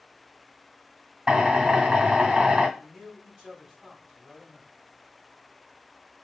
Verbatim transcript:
We knew each other's thumbs, right?